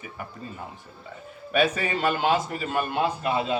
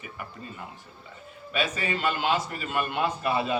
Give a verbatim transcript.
अपने नाम से बुलाए। वैसे ही मलमास को जो मलमास कहा जाता